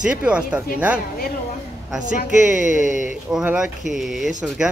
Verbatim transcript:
Principio hasta el final. Así que ojalá que esas ganas